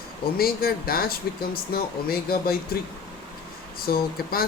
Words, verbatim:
omega dash becomes now omega by three. So capacity